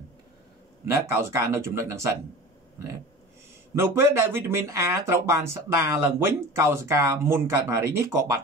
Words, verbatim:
nè cào scan đâu chụp được đằng sần nấu bếp đại vitamin A trâu bàn đà lần quýnh cào scan môn cạt mà đấy có bật